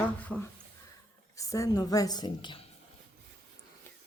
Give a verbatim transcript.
шафа, все новесеньке.